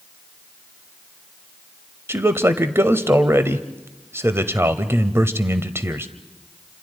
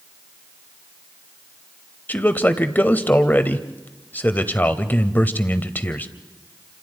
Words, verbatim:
"She looks like a ghost already," said the child, again bursting into tears.